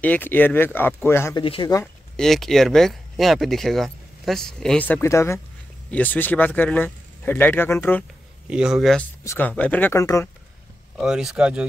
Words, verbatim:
एक एयरबैग आपको यहाँ पे दिखेगा, एक एयरबैग यहाँ पे दिखेगा, बस यही सब किताब है। ये स्विच की बात कर लें, हेडलाइट का कंट्रोल, ये हो गया उसका वाइपर का कंट्रोल, और इसका जो